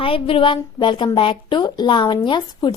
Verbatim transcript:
Hi everyone, welcome back to Lavanya's Food